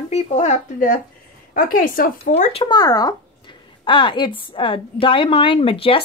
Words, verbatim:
people half to death. Okay, so for tomorrow, uh, it's uh, Diamine Majestic.